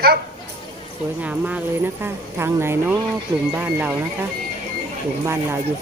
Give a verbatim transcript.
ครับสวยงามมากเลยนะคะทางไหนเนาะกลุ่มบ้านเรานะคะกลุ่มบ้านเราอยู่